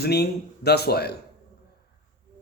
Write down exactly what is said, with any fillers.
Using the soil.